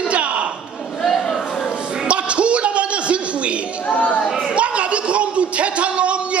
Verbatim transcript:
intambo bathula abantu ezindlwini bangabi khona umuntu uthetha nomnye